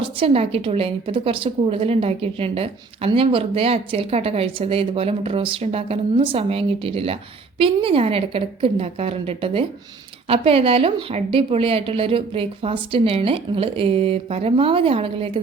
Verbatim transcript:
കുറച്ച് ഉണ്ടാക്കിയിട്ടുള്ളൂ. ഇനിയിപ്പോൾ ഇത് കുറച്ച് കൂടുതൽ ഉണ്ടാക്കിയിട്ടുണ്ട്. അന്ന് ഞാൻ വെറുതെ അച്ചേൽക്കാട്ട കഴിച്ചത്. ഇതുപോലെ മുട്ട റോസ്റ്റ് ഉണ്ടാക്കാനൊന്നും സമയം കിട്ടിയിട്ടില്ല. പിന്നെ ഞാൻ ഇടയ്ക്കിടയ്ക്ക് ഉണ്ടാക്കാറുണ്ട് ഇട്ടത്. അപ്പോൾ ഏതായാലും അടിപൊളിയായിട്ടുള്ളൊരു ബ്രേക്ക്ഫാസ്റ്റ് തന്നെയാണ്. നിങ്ങൾ പരമാവധി ആളുകളിലേക്ക്